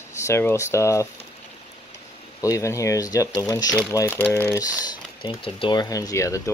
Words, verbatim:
several stuff. I believe in here is, yep, the windshield wipers. I think the door hinge, yeah, the door